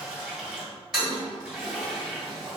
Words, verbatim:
(no speech)